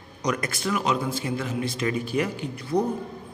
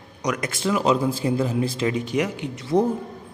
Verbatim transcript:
और external organs के अंदर हमने स्टडी किया कि वो